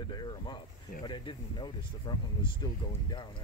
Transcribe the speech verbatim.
to air them up, yeah. But I didn't notice the front one was still going down.